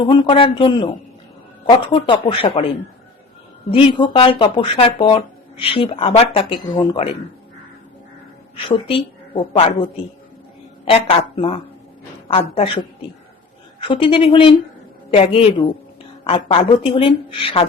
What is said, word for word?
গ্রহণ করার জন্য কঠোর তপস্যা করেন। দীর্ঘকাল তপস্যার পর শিব আবার তাকে গ্রহণ করেন। সতী ও পার্বতী এক আত্মা, আদ্যাশক্তি। সতীদেবী হলেন ত্যাগের রূপ আর পার্বতী হলেন সাধনা।